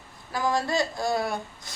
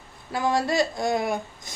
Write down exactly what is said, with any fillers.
நம்ம வந்து